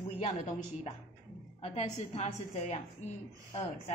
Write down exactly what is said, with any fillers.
不一样的东西吧？啊，但是它是这样，一二三。